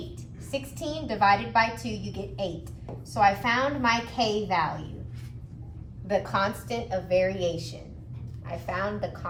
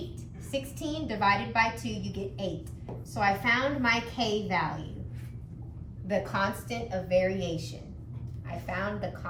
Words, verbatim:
sixteen divided by two, you get eight. So I found my K value, the constant of variation. I found the constant